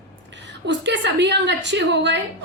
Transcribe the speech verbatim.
उसके सभी अंग अच्छे हो गए